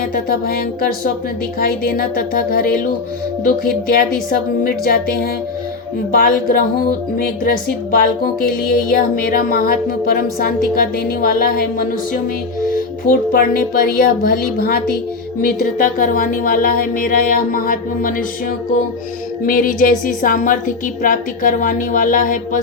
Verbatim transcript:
तथा भयंकर स्वप्न दिखाई देना तथा घरेलू दुख इत्यादि सब मिट जाते हैं। बाल ग्रहों में ग्रसित बालकों के लिए यह मेरा महात्म्य परम शांति का देने वाला है। मनुष्यों में फूट पड़ने पर यह भली भांति मित्रता करवाने वाला है। मेरा यह महात्म्य मनुष्यों को मेरी जैसी सामर्थ्य की प्राप्ति करवाने वाला है।